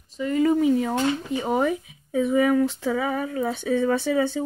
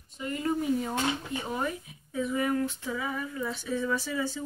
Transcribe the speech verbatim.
Soy Luminión y hoy les voy a mostrar, las, va a ser la segunda